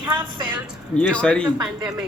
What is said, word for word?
have felt yes, during the pandemic.